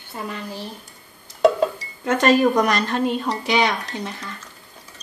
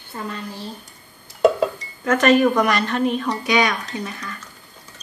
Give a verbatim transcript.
ประมาณนี้ก็จะอยู่ประมาณเท่านี้ของแก้วเห็นไหมคะ